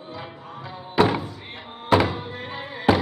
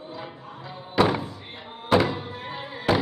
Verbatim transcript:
(no speech)